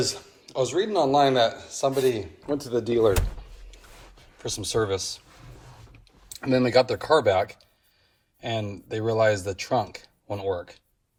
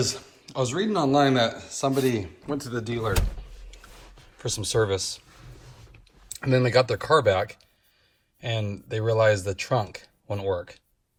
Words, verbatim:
I was reading online that somebody went to the dealer for some service, and then they got their car back and they realized the trunk wouldn't work.